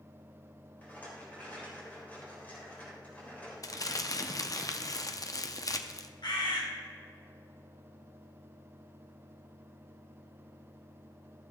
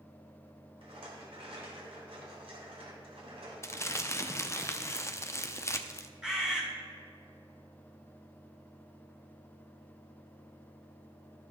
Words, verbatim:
(no speech)